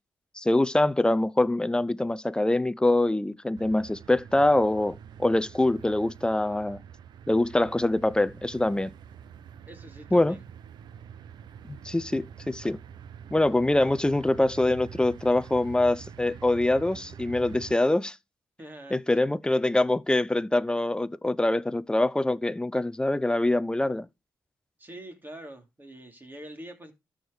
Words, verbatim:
se usan, pero a lo mejor en ámbito más académico y gente más experta, o old school, que le gusta, le gusta las cosas de papel. Eso también. Eso sí Bueno, también. sí, sí, sí, sí. Bueno, pues mira, hemos hecho un repaso de nuestros trabajos más eh, odiados y menos deseados. Esperemos que no tengamos que enfrentarnos ot- otra vez a esos trabajos, aunque nunca se sabe, que la vida es muy larga. Sí, claro. Y si llega el día, pues